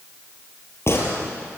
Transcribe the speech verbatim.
(no speech)